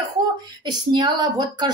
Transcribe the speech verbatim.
сняла вот